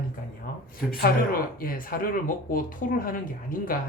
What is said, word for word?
그러니까요. 사료를 예 사료를 먹고 토를 하는 게 아닌가.